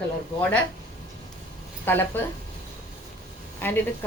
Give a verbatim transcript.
colour border தலைப்பு and இது